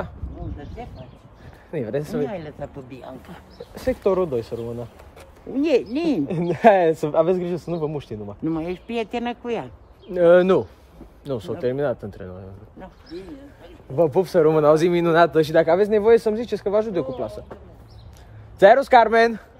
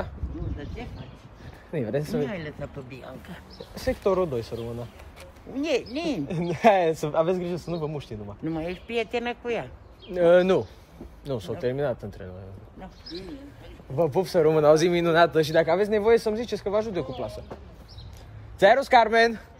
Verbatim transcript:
Bun, ce faci? Vrei să... Nu ai lăsat-o, Bianca. Sectorul doi să rămână. E, lin. Aveți grijă să nu vă muști numai. Nu mai ești prietenă cu ea? Uh, nu. Nu, s-au terminat între noi. Da. Vă pup să rămână, o zi minunată și dacă aveți nevoie să-mi ziceți că vă ajut eu cu plasă. Servus, Carmen!